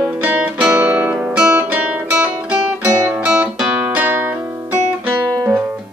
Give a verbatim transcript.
(no speech)